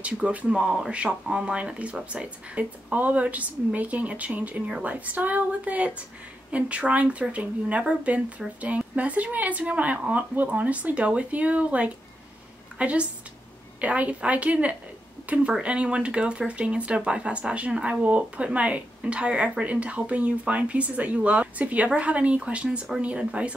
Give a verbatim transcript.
to go to the mall or shop online at these websites. It's all about just making a change in your lifestyle with it and trying thrifting. If you've never been thrifting, message me on Instagram and I will honestly go with you. Like, I just, I, if I can convert anyone to go thrifting instead of buy fast fashion, I will put my entire effort into helping you find pieces that you love. So if you ever have any questions or need advice